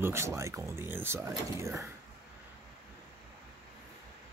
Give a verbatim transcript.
looks like on the inside here.